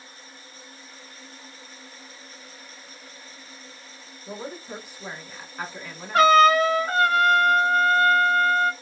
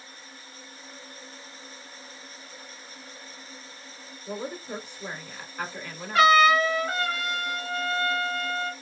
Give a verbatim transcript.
What were the Terps swearing at after Anne went out?